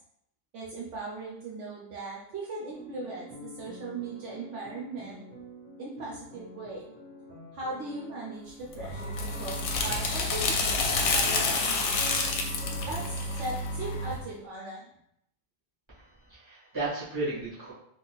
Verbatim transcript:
It's empowering to know that you can influence the social media environment in positive way. How do you manage the pressure to post art every day? Let's set team active online. That's a pretty good